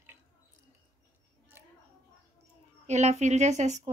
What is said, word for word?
ఇలా ఫిల్ చేసేసుకో.